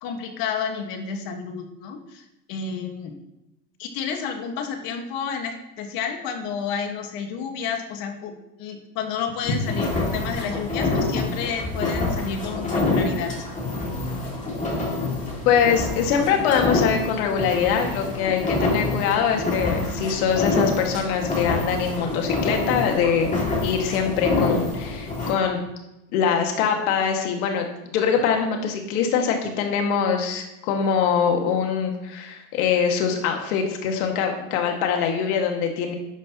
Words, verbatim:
complicado a nivel de salud, ¿no? Em, ¿y tienes algún pasatiempo en especial cuando hay, no sé, lluvias? O sea, cu- y cuando no pueden salir por temas de las lluvias, o siempre pueden salir con regularidad. Pues siempre podemos salir con regularidad. Lo que hay que tener cuidado es que si sos esas personas que andan en motocicleta, de ir siempre con, con las capas. Y bueno, yo creo que para los motociclistas aquí tenemos como un, eh, sus outfits que son ca- cabal para la lluvia, donde tiene